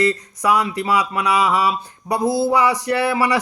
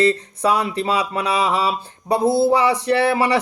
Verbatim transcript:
शान्तिमात्मनाः बभूवास्य मनः